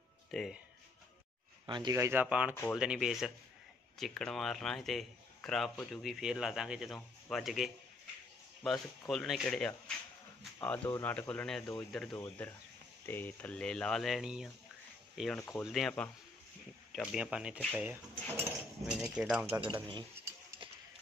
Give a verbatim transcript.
तो हाँ जी गाइस आप खोल देनी बेस, चिक्कड़ मारना है तो खराब हो जूगी, फिर ला देंगे जो वज गए। बस खोलने किहड़े आ आ दो नट खोलने, दो इधर दो उधर, तो थल्ले ला लैनी आ। ये हुण खोलते आप, चाबियां पाने ते पे मैंने केड़ा आउंदा केड़ा नहीं।